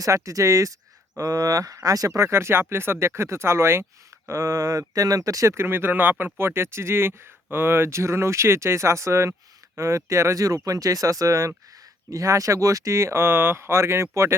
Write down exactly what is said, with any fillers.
अठ्ठेचाळीस अशा प्रकारचे आपले सध्या खतं चालू आहे. त्यानंतर शेतकरी मित्रांनो आपण पोटॅशची जी झिरो नऊ शेहेचाळीस असन, तेरा झिरो पंचेचाळीस असन, ह्या अशा गोष्टी ऑर्गॅनिक पोटॅश